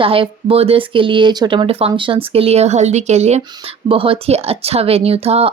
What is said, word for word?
चाहे बर्थडेज़ के लिए, छोटे मोटे फंक्शंस के लिए, हल्दी के लिए बहुत ही अच्छा वेन्यू था।